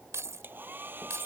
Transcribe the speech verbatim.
(no speech)